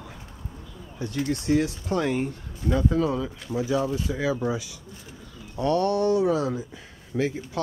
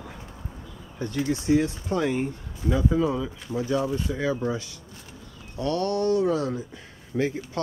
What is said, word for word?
As you can see, it's plain, nothing on it. My job is to airbrush all around it, make it pop.